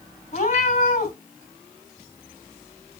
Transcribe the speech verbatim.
(no speech)